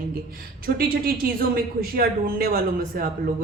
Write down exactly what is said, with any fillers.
छोटी छोटी चीज़ों में खुशियाँ ढूंढने वालों में से आप लोग